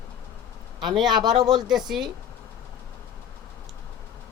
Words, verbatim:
আমি আবারও বলতেছি,